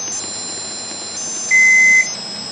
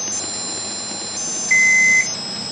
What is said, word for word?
(no speech)